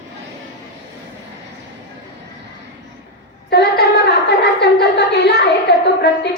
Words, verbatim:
चला तर मग आपण हा संकल्प केला आहे तर तो प्रत्येक